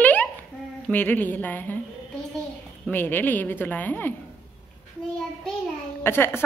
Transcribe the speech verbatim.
लिए? मेरे लिए लाए हैं। मेरे लिए भी तो लाए हैं। अच्छा